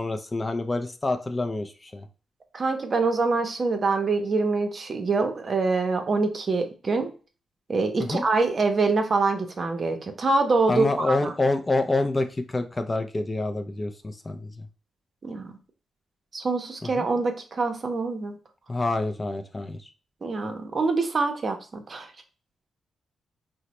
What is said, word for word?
Sonrasında, hani, barista hatırlamıyor hiçbir şey. Kanki ben o zaman şimdiden bir yirmi üç yıl, eee, on iki gün, eee, Hı iki hı. ay evveline falan gitmem gerekiyor. Ta doğduğum Ama on ana. on o on dakika kadar geriye alabiliyorsun sadece. Ya, sonsuz Hı kere hı. on dakika alsam olmuyor mu? Hayır, hayır, hayır. Ya, onu bir saat yapsak bari.